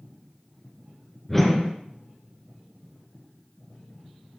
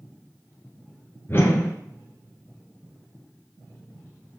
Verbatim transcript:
(no speech)